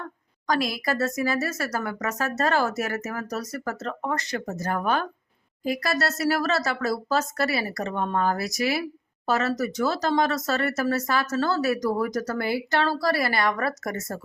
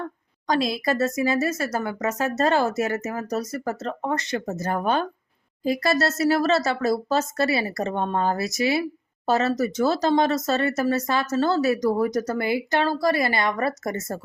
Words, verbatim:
અને એકાદશીના દિવસે તમે પ્રસાદ ધરાવો ત્યારે તેમાં તુલસી પત્ર અવશ્ય પધરાવવા. એકાદશીને વ્રત આપણે ઉપવાસ કરી અને કરવામાં આવે છે, પરંતુ જો તમારું શરીર તમને સાથ ન દેતું હોય તો તમે એકટાણું કરી અને આ વ્રત કરી શકો